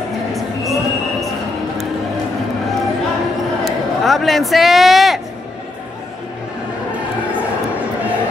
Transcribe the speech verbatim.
¡Háblense!